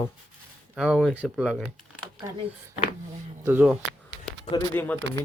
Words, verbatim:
આવા હોય છે પ્લાગ અહીં તો જો ખરીદીમાં તો